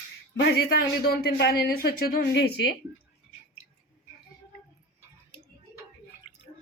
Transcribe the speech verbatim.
भाजी चांगली दोन तीन पाण्याने स्वच्छ धुवून घ्यायची.